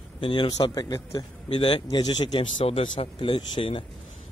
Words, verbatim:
Beni yarım saat bekletti. Bir de gece çekeyim size Odessa plaj şeyine.